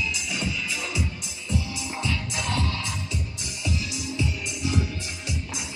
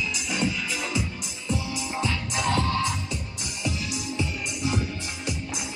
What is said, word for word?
(no speech)